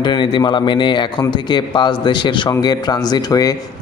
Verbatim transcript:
নীতিমালা মেনে এখন থেকে পাঁচ দেশের সঙ্গে ট্রানজিট হয়ে